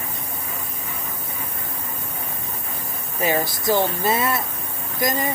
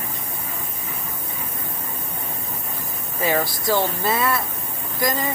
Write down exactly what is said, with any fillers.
They are still matte finish.